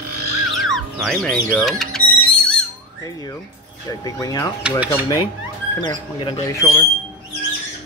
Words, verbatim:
Hi, Mango. Hey, you. You got a big wing out? You want to come with me? Come here. Want to get on Daddy's shoulder?